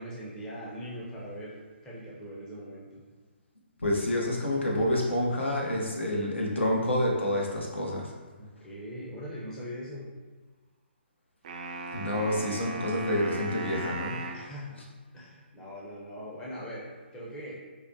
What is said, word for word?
me sentía niño para ver caricatura en ese momento. Pues sí, o sea, es como que Bob Esponja es el, el tronco de todas estas cosas. Ok, órale, no sabía eso. No, sí, son cosas de gente vieja, ¿no? No, no, no. Bueno, a ver, creo que